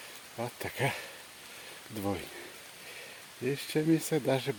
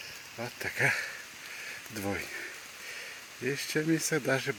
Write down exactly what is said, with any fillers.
От така двойня. І ще місце навіть